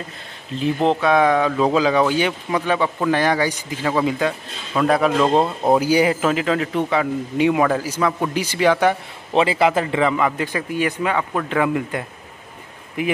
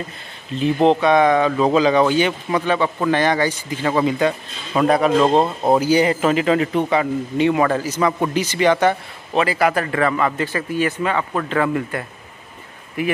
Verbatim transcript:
लीवो का लोगो लगा हुआ, ये मतलब आपको नया गाइस दिखने को मिलता है होंडा का लोगो। और ये है ट्वेंटी ट्वेंटी टू का न्यू मॉडल। इसमें आपको डिश भी आता है और एक आता है ड्रम। आप देख सकते हैं ये इसमें आपको ड्रम मिलता है। तो ये